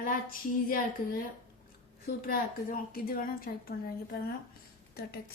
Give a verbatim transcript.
நல்லா சீஸியாக இருக்குது, சூப்பராக இருக்குது. இது வேணால் ட்ரை பண்ணுறேன். இங்கே பாருங்கள்,